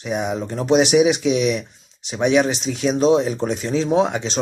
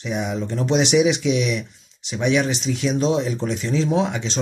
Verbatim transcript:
O sea, lo que no puede ser es que se vaya restringiendo el coleccionismo a que solo